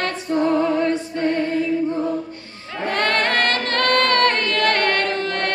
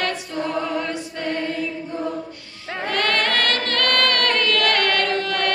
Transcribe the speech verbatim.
Star Spangled